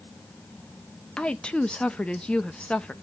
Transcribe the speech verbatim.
I too suffered as you have suffered.